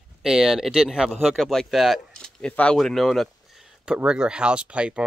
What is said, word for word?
and it didn't have a hookup like that. If I would have known to put regular house pipe